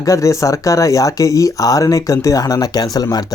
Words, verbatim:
ಹಾಗಾದರೆ ಸರ್ಕಾರ ಯಾಕೆ ಈ ಆರನೇ ಕಂತಿನ ಹಣನ ಕ್ಯಾನ್ಸಲ್ ಮಾಡ್ತಾ